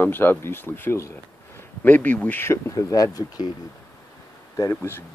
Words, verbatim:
obviously feels that. Maybe we shouldn't have advocated that it was